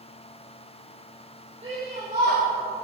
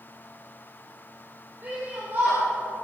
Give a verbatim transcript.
Leave me alone!